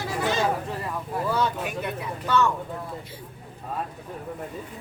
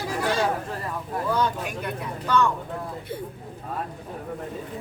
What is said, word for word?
我听着讲报。